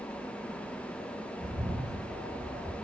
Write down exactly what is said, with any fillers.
(no speech)